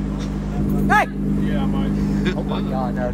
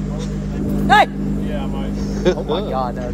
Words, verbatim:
Hey! Oh my god, no.